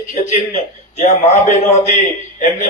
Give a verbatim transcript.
ખેતીને જ્યાં મા બહેનો હતી એમને